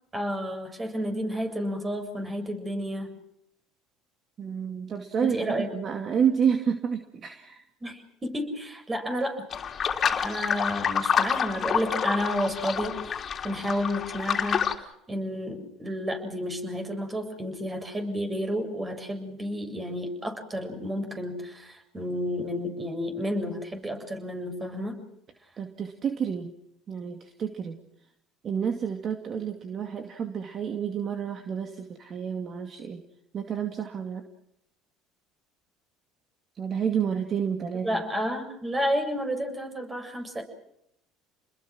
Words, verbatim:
اه، شايفة ان دي نهاية المطاف ونهاية الدنيا. مم. طب السؤال انت ايه الأخير رأيك؟ بقى انتي. لا انا لا، انا مش معاها. انا بقول لك انا واصحابي بنحاول نقنعها ان لا، دي مش نهاية المطاف. انتي هتحبي غيره وهتحبي يعني اكتر ممكن من من- يعني منه، هتحبي اكتر منه، فاهمة؟ طب تفتكري، يعني تفتكري الناس اللي بتقعد تقولك الواحد الحب الحقيقي بيجي مرة واحدة بس في الحياة ومعرفش ايه، ده كلام صح ولا لأ؟ ولا هيجي مرتين وتلاتة؟ لا لا، يجي مرتين تلاتة أربعة خمسة.